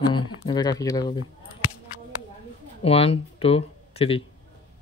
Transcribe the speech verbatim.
Hmm, ini kaki kita kopi. One, two, three.